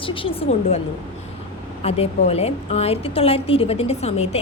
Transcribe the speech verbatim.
Restrictions കൊണ്ടുവന്നു. അതേപോലെ ആയിരത്തി തൊള്ളായിരത്തി ഇരുപതിൻ്റെ സമയത്ത്